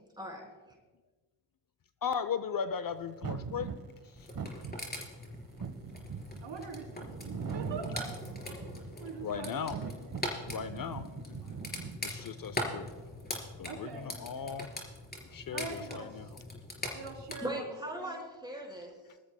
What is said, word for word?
All right. All right, we'll be right back after the commercial break. I wonder if it's... Right now, right now, it's just us two. So okay. We're gonna all share this right now. Wait, how do I share this?